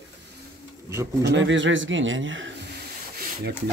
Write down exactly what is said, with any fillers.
Że późno? Najwyżej zginie, nie? Jak nie?